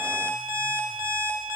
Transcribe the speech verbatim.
(no speech)